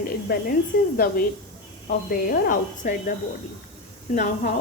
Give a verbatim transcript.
It balances the weight of the air outside the body. Now how